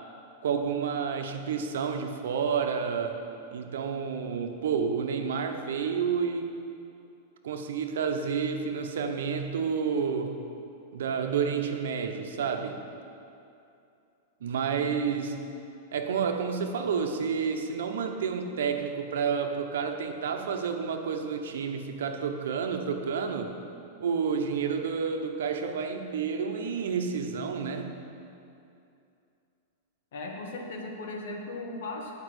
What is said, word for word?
com alguma instituição de fora. Então, pô, o Neymar veio e conseguiu trazer financiamento da, do Oriente Médio, sabe? Mas é como, é como você falou, se, se não manter um técnico para o cara tentar fazer alguma coisa no time, ficar trocando, trocando, o dinheiro do, do caixa vai inteiro em rescisão, né? É, com certeza, por exemplo, o Vasco.